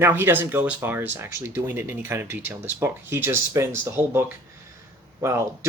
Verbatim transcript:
Now, he doesn't go as far as actually doing it in any kind of detail in this book. He just spends the whole book, well,